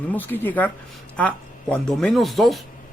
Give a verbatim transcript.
Tenemos que llegar a cuando menos dos